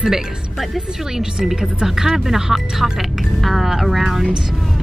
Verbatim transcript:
the biggest. But this is really interesting because it's a, kind of been a hot topic uh, around